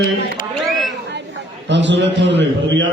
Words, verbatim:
Councilor Torre, for the